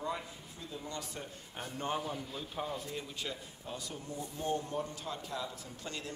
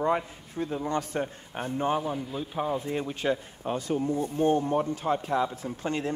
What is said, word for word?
right through the nice uh, uh, nylon loop piles there, which are uh, sort of more, more modern type carpets, and plenty of them